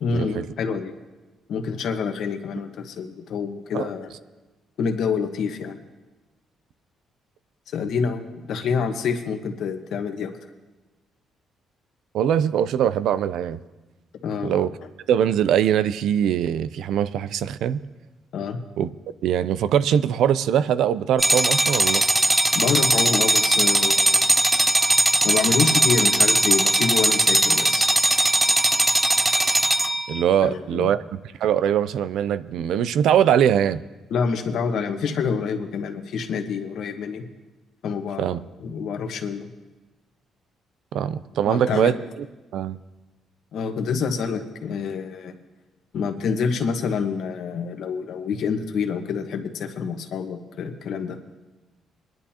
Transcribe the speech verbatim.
إمم، إمم. حلوة دي، ممكن تشغّل أغاني كمان وأنت س بتعوم آه، وكده، بالضبط. يكون الجو لطيف يعني. بس أدينا أهو داخلين على الصيف ممكن ت تعمل دي أكتر. والله صيف أو شتا باحب أعملها يعني. آه، لو كده بانزل أي نادي فيه فيه حمام سباحة فيه سخّان. آه. وبجد يعني ما فكرتش أنت في حوار السباحة ده أو بتعرف تعوم أصلًا والّا لأ؟ باعرف أعوم آه، بس ما باعملوش كتير مش عارف ليه، باسيبه وأنا مسافر بس. اللي هو اللي هو يعني ما فيش حاجة قريبة مثلًا منك م مش متعوّد عليها يعني. لأ مش متعوّد عليها، ما فيش حاجة قريّبة كمان، ما فيش نادي قريّب منّي، فما باع فاهمك، ما باقربش منّه. فاهمك. طب آه، عندك هوايات بتعمل آه. آه، كنت لسه هاسألك آآ، ما بتنزلش مثلًا آه، لو لو weekend طويل أو كده تحب تسافر مع أصحابك الكلام ده؟